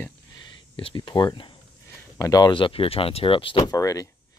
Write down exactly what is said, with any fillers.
U S B port. My daughter's up here trying to tear up stuff already.